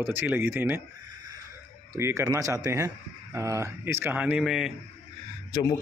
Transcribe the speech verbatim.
बहुत अच्छी लगी थी इन्हें, तो ये करना चाहते हैं। आ, इस कहानी में जो मुख्य